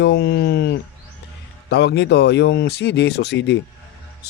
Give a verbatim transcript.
yung tawag nito, yung C D, so C D.